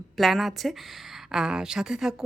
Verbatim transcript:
Plan আছে, সাথে থাকুন।